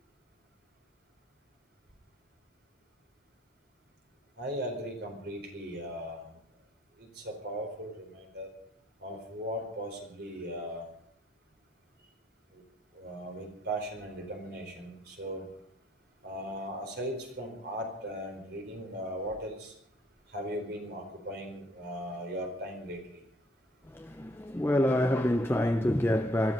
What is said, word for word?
I agree completely. Uh, it's a powerful reminder of what possibly uh, uh, with passion and determination. So, uh, aside from art and reading, uh, what else have you been occupying uh, your time lately? Well, I have been trying to get back